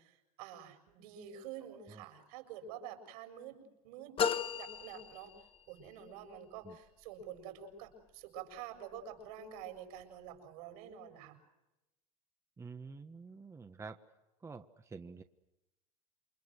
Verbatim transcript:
อ่า ดีขึ้นค่ะ ถ้าเกิดว่าแบบทานมื้อ มื้อดึกหนัก ๆ เนาะ โอ้ แน่นอนว่ามันก็ส่งผลกระทบกับสุขภาพ แล้วก็กับร่างกายในการนอนหลับของเราแน่นอนน่ะค่ะ อืม ครับ ก็เห็น เห็น